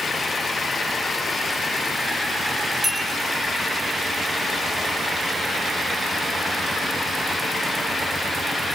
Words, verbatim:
(no speech)